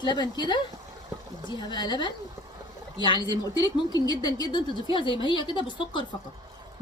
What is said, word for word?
لبن كده، اديها بقى لبن، يعني زي ما قلت لك ممكن جدا جدا تضيفيها زي ما هي كده بالسكر فقط.